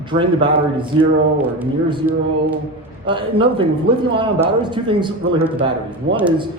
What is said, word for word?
drain the battery to zero or near zero. Uh, another thing, with lithium-ion batteries, two things really hurt the battery. One is